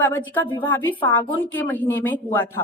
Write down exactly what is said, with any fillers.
बाबा जी का विवाह भी फागुन के महीने में हुआ था।